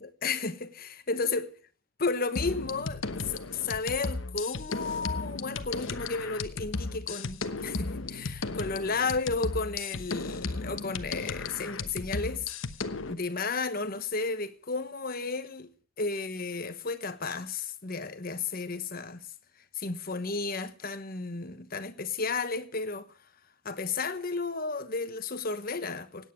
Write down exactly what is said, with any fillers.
Entonces, por lo mismo, s- saber cómo, bueno, por último que me lo di- indique con, con los labios o con el, o con eh, se- señales de mano, no sé, de cómo él eh, fue capaz de, de hacer esas sinfonías tan, tan especiales, pero a pesar de, lo, de su sordera,